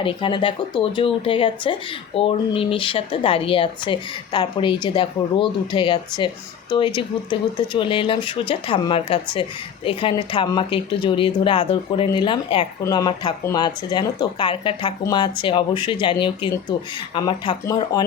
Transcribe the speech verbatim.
আর এখানে দেখো তোজো উঠে গেছে, ওর মিমির সাথে দাঁড়িয়ে আছে। তারপরে এই যে দেখো রোদ উঠে গেছে। তো এই যে ঘুরতে ঘুরতে চলে এলাম সোজা ঠাম্মার কাছে। এখানে ঠাম্মাকে একটু জড়িয়ে ধরে আদর করে নিলাম। এখনও আমার ঠাকুমা আছে, জানো তো? কার কার ঠাকুমা আছে অবশ্যই জানিও কিন্তু। আমার ঠাকুমার অনেক